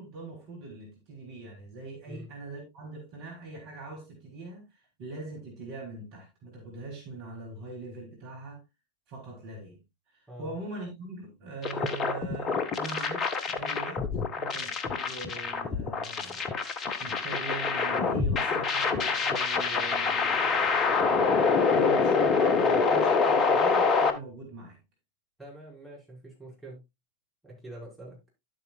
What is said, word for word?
ده المفروض اللي تبتدي بيه، يعني زي أي إمم. أنا دايمًا عندي اقتناع أي حاجة عاوز تبتديها لازم تبتديها من تحت، ما تاخدهاش من على الhigh level بتاعها فقط لا غير. آه. وعمومًا يا طارق آآ أنا معاك في أي وقت أنت محتاج محتاج يعني أي نصيحة أي أي مشورة، أي تنصح أي حاجة، أنا موجود معاك. تمام ماشي، ما فيش مشكلة، أكيد هابقى أسألك.